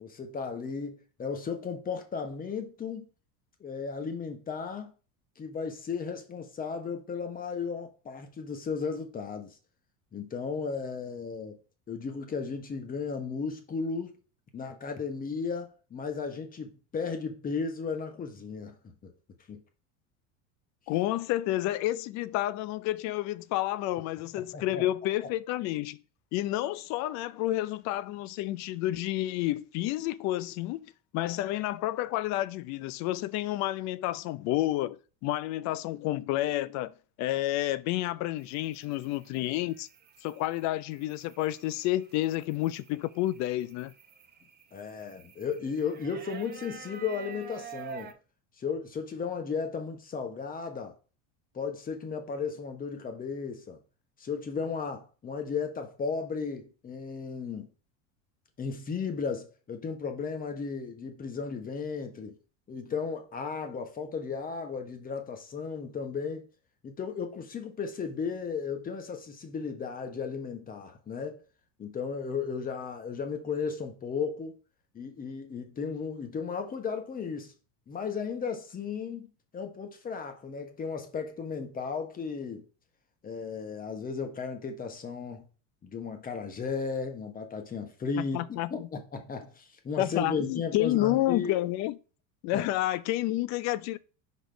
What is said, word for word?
Você está ali, é o seu comportamento é, alimentar que vai ser responsável pela maior parte dos seus resultados. Então, é, eu digo que a gente ganha músculo na academia, mas a gente perde peso é na cozinha. Com certeza. Esse ditado eu nunca tinha ouvido falar, não, mas você descreveu perfeitamente. E não só, né, para o resultado no sentido de físico, assim, mas também na própria qualidade de vida. Se você tem uma alimentação boa, uma alimentação completa, é, bem abrangente nos nutrientes, sua qualidade de vida você pode ter certeza que multiplica por dez, né? É, eu, eu, eu sou muito sensível à alimentação. Se eu, se eu tiver uma dieta muito salgada, pode ser que me apareça uma dor de cabeça. Se eu tiver uma, uma dieta pobre em, em fibras, eu tenho um problema de, de prisão de ventre. Então, água, falta de água, de hidratação também. Então, eu consigo perceber, eu tenho essa sensibilidade alimentar, né? Então, eu, eu, já, eu já me conheço um pouco e, e, e, tenho, e tenho o maior cuidado com isso. Mas, ainda assim, é um ponto fraco, né? Que tem um aspecto mental que, é, às vezes, eu caio em tentação de uma acarajé, uma batatinha frita, uma cervejinha. Quem nunca, né? Quem nunca que atira